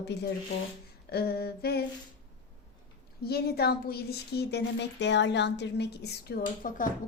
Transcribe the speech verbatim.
olabilir bu. Ee, ve yeniden bu ilişkiyi denemek, değerlendirmek istiyor. Fakat bu